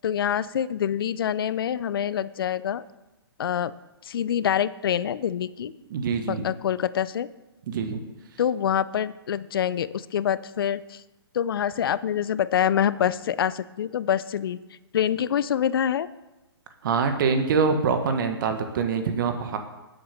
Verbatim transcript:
तो यहाँ से दिल्ली जाने में हमें लग जाएगा, आ, सीधी डायरेक्ट ट्रेन है दिल्ली की जी जी कोलकाता से जी तो वहाँ पर लग जाएंगे। उसके बाद फिर तो वहाँ से आपने जैसे बताया मैं बस से आ सकती हूँ, तो बस से भी ट्रेन की कोई सुविधा है? हाँ, ट्रेन की तो प्रॉपर नैनीताल तक तो नहीं है, क्योंकि वहाँ